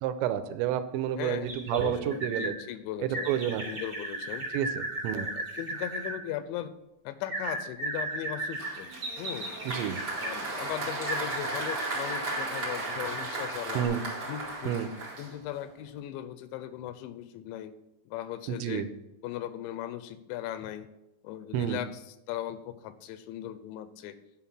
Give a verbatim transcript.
দরকার আছে। যেমন আপনি মনে করেন হ্যাঁ, যে একটু ভালোভাবে চলতে জি, গেলে ঠিক এটা বলেছেন। প্রয়োজন আছে। সুন্দর বলেছেন। ঠিক আছে? আ হুম। কিন্তু দেখা গেল কি আপনার আ টাকা আছে কিন্তু আপনি অসুস্থ। হুম? জি। আম আবার দেখা গেল যে অনেক মানুষ দেখা যায় যে তারা রিক্সা চালায়, হুম, হুম। কিন্তু তারা কি সুন্দর হচ্ছে তাদের কোনো অসুখ-বিসুখ নাই বা হচ্ছে জি। যে কোন রকমের মানসিক প্যারা নাই। ও হুম। রিল্যাক্স তারা অল্প খাচ্ছে, সুন্দর ঘুমাচ্ছে।